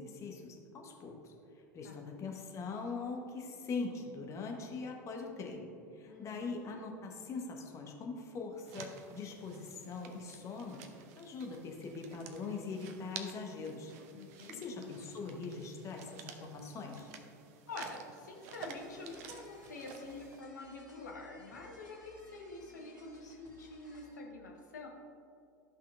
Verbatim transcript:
exercícios aos poucos, prestando Tá. atenção ao que sente durante e após o treino. Daí, Uhum. anotar sensações como força, disposição e sono ajuda a perceber padrões e evitar exageros. Você já pensou em registrar essas informações? Olha, sinceramente eu nunca anotei assim de forma regular, mas eu já pensei nisso ali quando eu senti uma estagnação.